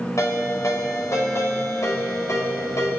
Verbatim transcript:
(no speech)